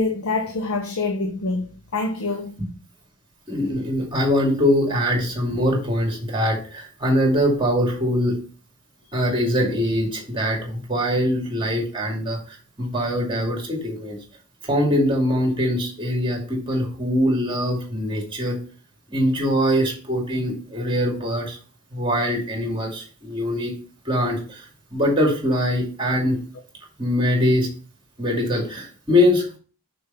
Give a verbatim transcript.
that you have shared with me. Thank you. Mm, I want to add some more points that another powerful uh, reason is that wildlife and the biodiversity means found in the mountains area. People who love nature enjoy spotting rare birds, wild animals, unique plants, butterfly, and medis- medical means